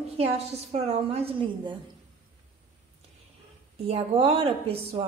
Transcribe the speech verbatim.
Que acha esse floral mais linda. E agora, pessoal,